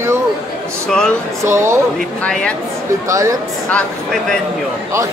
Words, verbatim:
Sol, Sol, Litayet, Litayet, Achrevenio.